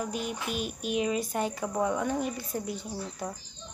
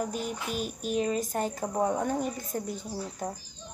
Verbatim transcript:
L D P E recyclable. Anong ibig sabihin nito?